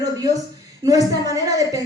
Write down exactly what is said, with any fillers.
Dios, nuestra manera de pensar